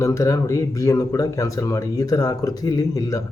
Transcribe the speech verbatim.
ನಂತರ ನೋಡಿ ಬಿ ಅನ್ನು ಕೂಡ ಕ್ಯಾನ್ಸಲ್ ಮಾಡಿ. ಈ ಥರ ಆಕೃತಿ ಇಲ್ಲಿ ಇಲ್ಲ.